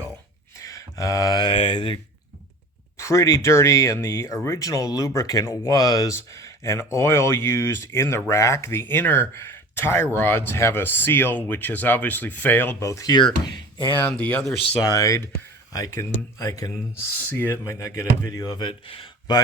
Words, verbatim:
Uh, they're pretty dirty, and the original lubricant was an oil used in the rack. The inner tie rods have a seal which has obviously failed both here and the other side. I can I can see it, might not get a video of it.